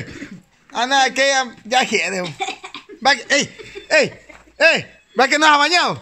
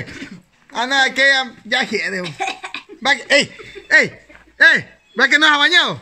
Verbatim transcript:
Anda, que ya, ya quiere. Va que, ey, ey, ey, ¿va que no has bañado?